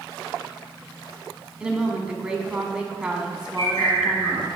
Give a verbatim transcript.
In a moment, the great Broadway crowd had swallowed up John Moore.